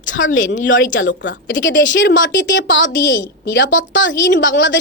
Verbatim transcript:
ছাড়লেন লরি চালকরা। এদিকে দেশের মাটিতে পা দিয়েই নিরাপত্তাহীন বাংলাদেশ